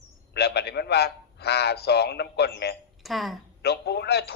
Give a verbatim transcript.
แล้วบัดนี้มันว่าห้าสองน้ำก้นแม่ค่ะหลวงปู่เลย